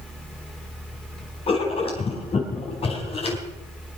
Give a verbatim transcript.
(no speech)